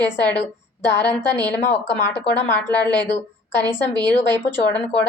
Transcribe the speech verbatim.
చేశాడు. దారంతా నీలిమ ఒక్క మాట కూడా మాట్లాడలేదు. కనీసం వీరు వైపు చూడను కూడా